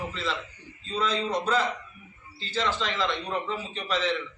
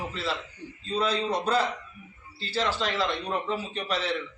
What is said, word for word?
ನೌಕರಿದಾರ ಇವ್ರ ಇವ್ರೊಬ್ಬರ ಟೀಚರ್ ಅಷ್ಟ ಆಗಿದಾರ ಇವ್ರೊಬ್ಬರ ಮುಖ್ಯೋಪಾಧ್ಯಾಯರು